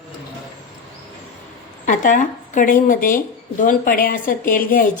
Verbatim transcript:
आता कढईमध्ये दोन पड्या असं तेल घ्यायचं.